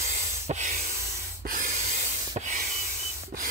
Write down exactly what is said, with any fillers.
(no speech)